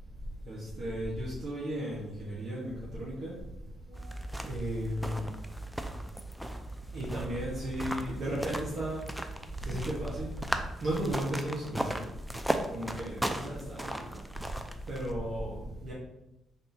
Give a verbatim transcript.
Este, yo estoy en ingeniería mecatrónica y, y también si de repente está, se siente fácil, no es como que eso es como que está, pero ya.